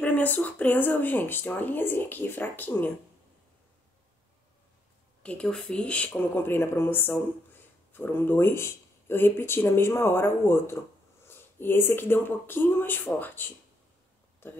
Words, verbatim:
Pra minha surpresa, eu, gente, tem uma linhazinha aqui, fraquinha. O que que eu fiz? Como eu comprei na promoção, foram dois, eu repeti na mesma hora o outro. E esse aqui deu um pouquinho mais forte. Tá vendo?